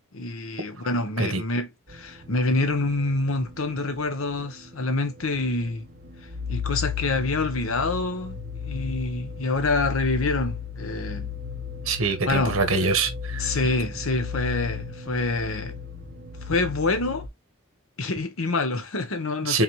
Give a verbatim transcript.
Y bueno, Ok, me, me, me vinieron un montón de recuerdos a la mente y, y cosas que había olvidado y, y ahora revivieron. Eh, sí, qué tiempos bueno, aquellos. sí, sí, fue, fue, fue bueno y, y malo. No, no sé. Sí,